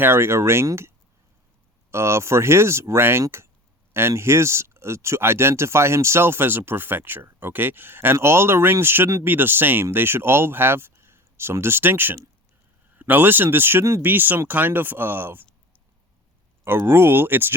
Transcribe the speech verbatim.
carry a ring uh, for his rank and his uh, to identify himself as a prefecture, okay? And all the rings shouldn't be the same. They should all have some distinction. Now listen, this shouldn't be some kind of uh, a rule. It's just